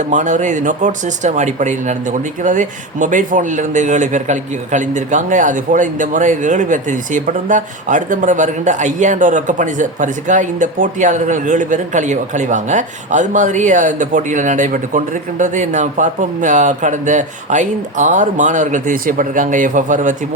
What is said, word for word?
மாணவரே இது knock out system அடிப்படையில் நடந்து கொண்டிருக்கிறது. மொபைல் ஃபோனிலிருந்து ஏழு பேர் கலி கழிந்திருக்காங்க. அதுபோல் இந்த முறை ஏழு பேர் தெரிவு செய்யப்பட்டிருந்தால் அடுத்த முறை வருகின்ற ஐயாயிரம் ரூபா ரொக்க பணி பரிசுக்காக இந்த போட்டியாளர்கள் ஏழு பேரும் கழி கழிவாங்க. அது மாதிரி இந்த போட்டியில் நடைபெற்று கொண்டிருக்கின்றது. நாம் பார்ப்போம். கடந்த ஐந்து ஆறு மாணவர்கள் தெரிவு செய்யப்பட்டிருக்காங்க. எஃப்எஃப் அறுபத்தி